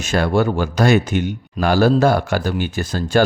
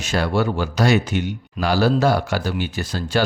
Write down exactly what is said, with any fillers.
विषयावर वर्धा येथील नालंदा अकादमीचे संचालक